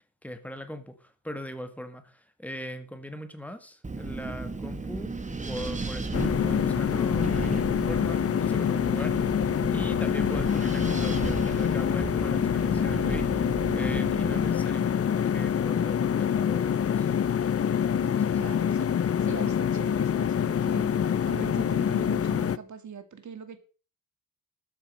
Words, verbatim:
que es para la compu, pero de igual forma, eh, conviene mucho más la compu por, por eso, usarlo de igual forma, no solo para jugar, y también puedes poner la cosa de al cabo es como la experiencia de Play, eh, y no es necesario que cuando capacidad, porque lo que